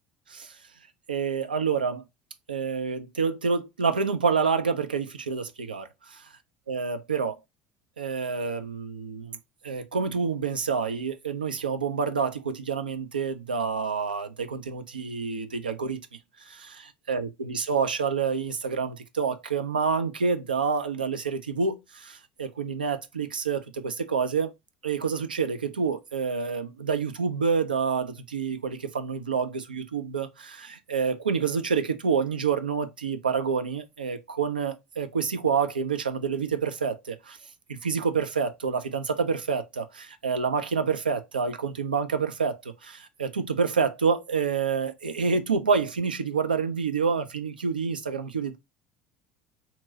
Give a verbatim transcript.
Ehm, allora, ehm, te lo te lo la prendo un po' alla larga perché è difficile da spiegare. Ehm, però, ehm, ehm, come tu ben sai, ehm, noi siamo bombardati quotidianamente da dai contenuti degli algoritmi, ehm, quindi social, Instagram, TikTok, ma anche da dalle serie T V, e quindi Netflix, tutte queste cose. E cosa succede? Che tu, ehm, da YouTube, da da tutti quelli che fanno i vlog su YouTube, ehm, quindi cosa succede? Che tu ogni giorno ti paragoni, ehm, con, ehm, questi qua che invece hanno delle vite perfette, il fisico perfetto, la fidanzata perfetta, ehm, la macchina perfetta, il conto in banca perfetto, ehm, tutto perfetto, ehm, e e tu poi finisci di guardare il video, fini chiudi Instagram, chiudi